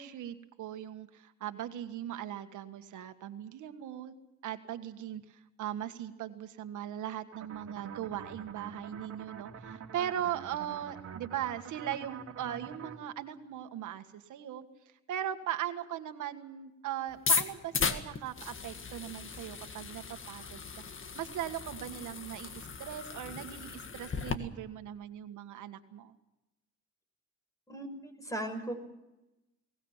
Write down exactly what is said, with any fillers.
appreciate ko yung, ah, pagiging maalaga mo sa pamilya mo at pagiging, ah, masipag mo sa ma lahat ng mga gawaing bahay ninyo 'no. Pero, ah, 'di ba sila yung, ah, yung mga anak mo umaasa sa'yo, pero paano ka naman, ah, paano ba sila nakakaapekto naman sa'yo kapag napapagod ka? Mas lalo ka ba nilang nai-stress or nagiging stress reliever mo naman yung mga anak mo? Kung minsan kung